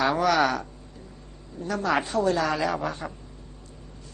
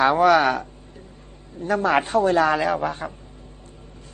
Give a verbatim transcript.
ถามว่าละหมาดเข้าเวลาแล้วป่ะครับ